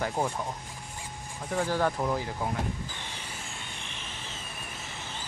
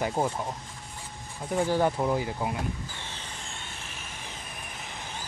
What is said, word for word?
甩过头。好，这个就是它陀螺仪的功能。